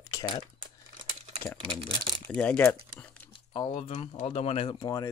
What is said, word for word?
a cat. Can't remember. But yeah, I got all of them, all the one I wanted.